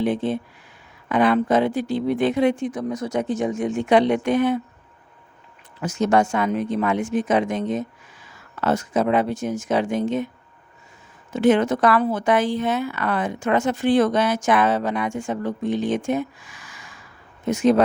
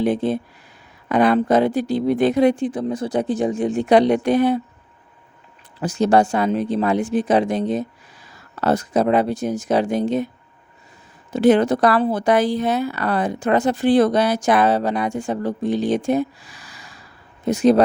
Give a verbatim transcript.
लेके आराम कर रही थी, टीवी देख रही थी, तो हमने सोचा कि जल्दी जल्दी कर लेते हैं। उसके बाद सानवी की मालिश भी कर देंगे और उसका कपड़ा भी चेंज कर देंगे। तो ढेरों तो काम होता ही है और थोड़ा सा फ्री हो गए हैं, चाय वाय बनाए थे, सब लोग पी लिए थे। फिर उसके बाद